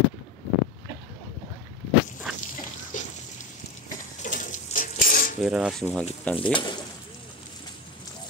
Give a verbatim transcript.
వీరనరసింహ గిత్త అండి.